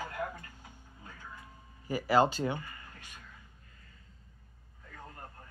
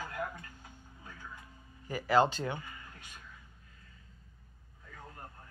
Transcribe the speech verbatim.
What happened? Later. Hit L two.